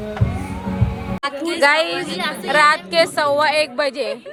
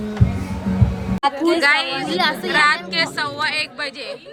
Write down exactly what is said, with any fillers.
guys रात के सवा एक बजे